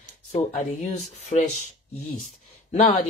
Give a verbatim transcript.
So I dey use fresh yeast. Now I dey